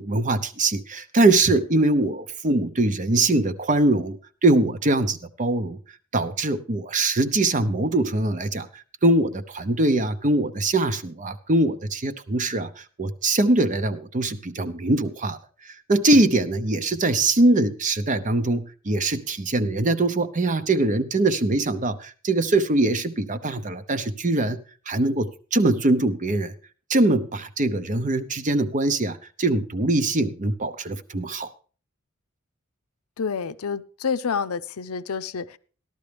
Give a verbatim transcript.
文化体系。但是因为我父母对人性的宽容，对我这样子的包容，导致我实际上某种程度上来讲，跟我的团队呀、跟我的下属啊、跟我的这些同事啊，我相对来讲我都是比较民主化的。那这一点呢，也是在新的时代当中也是体现的。人家都说，哎呀，这个人真的是没想到，这个岁数也是比较大的了，但是居然还能够这么尊重别人，这么把这个人和人之间的关系啊，这种独立性能保持的这么好。对，就最重要的其实就是